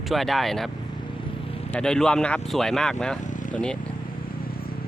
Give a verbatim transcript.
ช่วยได้นะครับแต่โดยรวมนะครับสวยมากนะตัวนี้